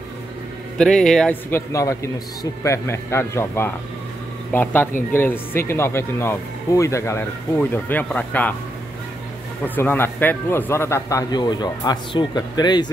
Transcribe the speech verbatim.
três reais e cinquenta e nove aqui no Supermercado Jová. Batata inglesa cinco e noventa e nove. Cuida, galera, cuida, venha pra cá. Funcionando até duas horas da tarde hoje, ó. Açúcar três